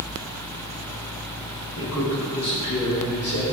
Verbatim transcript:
It could disappear, and he said,